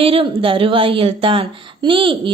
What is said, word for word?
பெரும் தருவாயில்தான் நீ